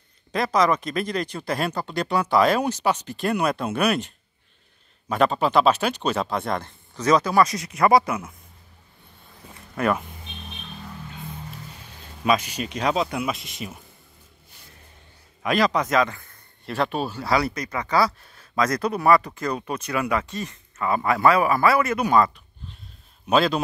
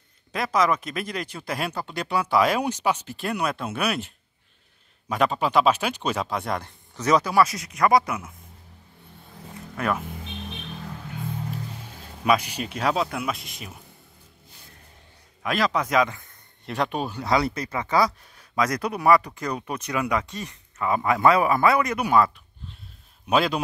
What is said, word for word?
Preparo aqui bem direitinho o terreno para poder plantar. É um espaço pequeno, não é tão grande, mas dá para plantar bastante coisa, rapaziada. Inclusive eu até o machixe aqui já botando. Aí, ó. Machixinho aqui já botando, machixinho. Aí, rapaziada, eu já tô, já limpei pra cá. Mas aí todo o mato que eu tô tirando daqui, a, a, a maioria do mato, a maioria do